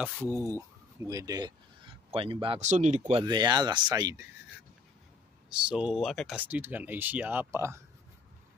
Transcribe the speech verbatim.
afu uende kwa nyumba yako. So nilikuwa the other side. So aka ka street kanaishia hapa.